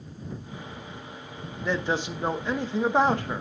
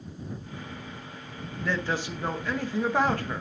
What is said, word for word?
Ned doesn't know anything about her.